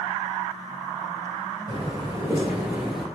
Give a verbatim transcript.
(no speech)